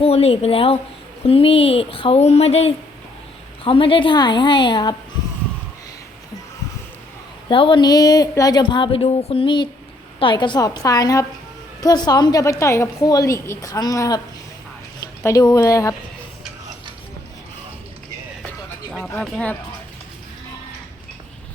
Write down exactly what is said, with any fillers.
โอเล่ไปแล้วคุณมี่เขาไม่ได้เขาไม่ได้ถ่ายให้ครับแล้ววันนี้เราจะพาไปดูคุณมี่ต่อยกระสอบทรายนะครับเพื่อซ้อมจะไปต่อยกับคู่อริอีกครั้งนะครับไปดูเลยครับครับครับ